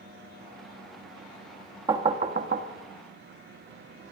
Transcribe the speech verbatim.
(no speech)